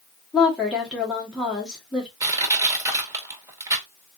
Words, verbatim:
Lawford, after a long pause, lifted...